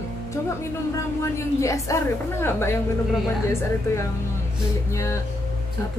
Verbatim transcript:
Coba minum ramuan yang J S R ya, pernah nggak Mbak yang minum ramuan iya. J S R itu yang miliknya